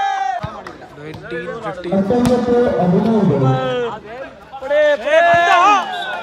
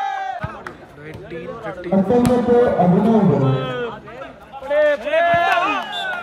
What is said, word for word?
nineteen fifteen